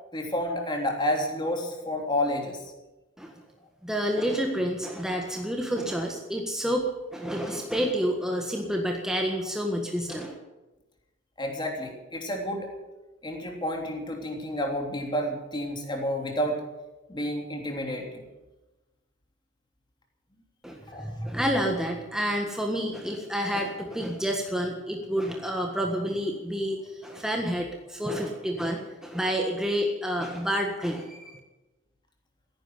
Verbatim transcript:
profound and as lost for all ages. The Little Prince, that's a beautiful choice. It's so participative, uh, simple but carrying so much wisdom. Exactly. It's a good entry point into thinking about deeper themes about without being intimidating. I love that. And for me, if I had to pick just one, it would uh, probably be Fahrenheit four fifty-one by Ray uh, Bradbury.